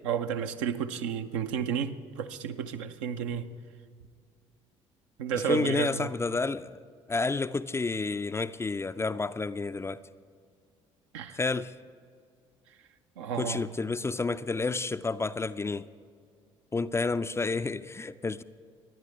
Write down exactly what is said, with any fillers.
اه بدل ما تشتري كوتشي ب ميتين جنيه تروح تشتري كوتشي ب ألفين جنيه. ده سبب ألفين جنيه يا صاحبي؟ الغلاء. ده ده اقل اقل كوتشي نايكي هتلاقي اربعة آلاف جنيه دلوقتي. تخيل. الكوتشي اللي اه بتلبسه سمكة القرش ب اربعة آلاف جنيه، وانت هنا مش لاقي مش